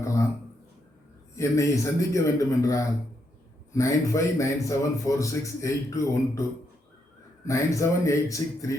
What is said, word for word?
பார்க்கலாம். என்னை சந்திக்க வேண்டும் என்றால் nine five nine seven four six eight two one two nine seven eight six three